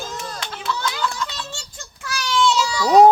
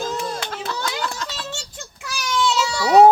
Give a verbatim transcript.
이모 생일 축하해요.